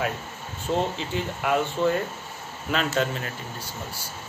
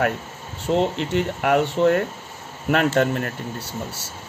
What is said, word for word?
five. So it is also a non-terminating decimals.